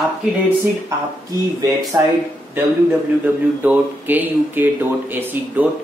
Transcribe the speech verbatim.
आपकी date sheet आपकी website W W W dot के यू के डॉट ए सी डॉट